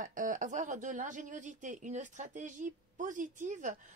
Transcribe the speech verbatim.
euh, avoir de l'ingéniosité, une stratégie positive